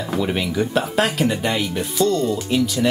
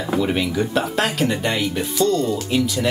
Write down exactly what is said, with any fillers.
would have been good. But back in the day, before internet,